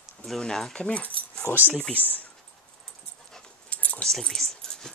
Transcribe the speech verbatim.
Luna, come here. Go sleepies. Go sleepies.